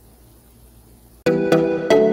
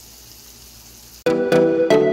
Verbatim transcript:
(no speech)